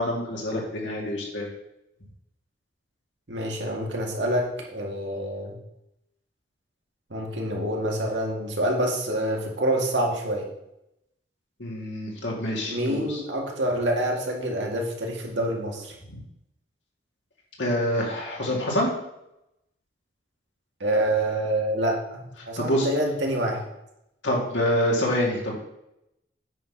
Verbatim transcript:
وأنا ممكن أسألك تاني عادي قشطة. ماشي، أنا ممكن أسألك آه، ممكن نقول مثلا سؤال بس آه، في الكورة بس صعب شوية. أمم، طب ماشي مين دوس. أكتر لاعب سجل أهداف في تاريخ الدوري المصري؟ أه حسام حسن. آه لا، طب حسام حسن بص، تقريبا تاني واحد. طب آه، ثواني طب